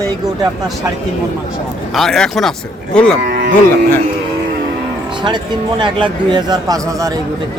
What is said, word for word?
এই গোটা আপনার সাড়ে তিন মন মাংস আর এখন আছে বললাম বললাম হ্যাঁ সাড়ে তিন মন এক লাখ দুই হাজার পাঁচ হাজার এই গোটা